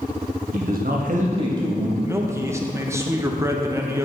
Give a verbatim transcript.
He does not hesitate to. Milky is made sweeter bread than any other.